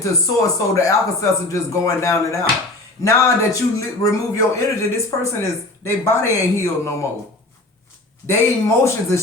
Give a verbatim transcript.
to source, so the Alka-Seltzer just going down and out. Now that you remove your energy, this person is, their body ain't healed no more. Their emotions are